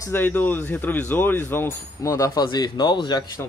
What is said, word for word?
Esses aí dos retrovisores, vamos mandar fazer novos, já que estão